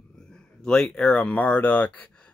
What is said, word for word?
late era Marduk,